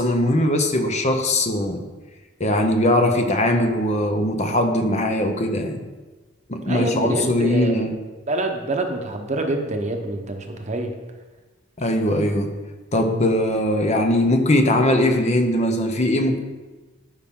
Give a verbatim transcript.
المهم بس يبقى الشخص يعني بيعرف يتعامل و- ومتحضر معايا وكده يعني، ما ما ايوه يبقاش الهند عنصريين. بلد بلد متحضرة جدا يا ابني، انت مش متخيل. ايوه ايوه. طب آه، يعني ممكن يتعمل ايه في الهند مثلا، في ايه؟